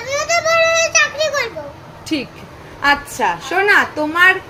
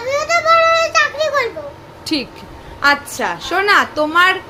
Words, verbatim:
ঠিক। আচ্ছা সোনা, তোমার